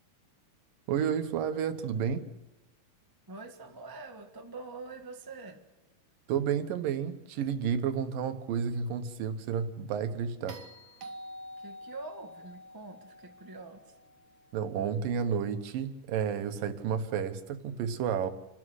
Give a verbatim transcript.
Oi, oi, Flávia, tudo bem? Oi, Samuel, eu tô boa, e você? Tô bem também. Te liguei pra contar uma coisa que aconteceu que você não vai acreditar. O que que houve? Me conta, fiquei curiosa. Não, ontem à noite, é, eu saí pra uma festa com o pessoal